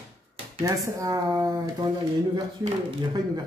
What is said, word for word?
Il y a un, euh, il y a une ouverture, il n'y a pas une ouverture.